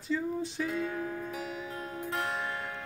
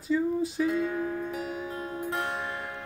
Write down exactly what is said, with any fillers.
You see